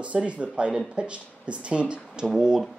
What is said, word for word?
the city to the plain and pitched his tent toward